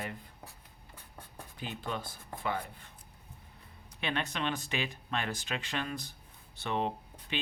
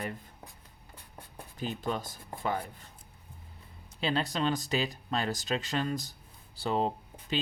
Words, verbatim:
p plus five. Okay, next I'm going to state my restrictions. So